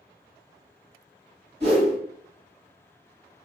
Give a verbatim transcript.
(no speech)